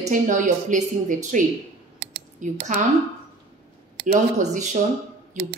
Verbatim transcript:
The time now you're placing the tray, you come, long position, you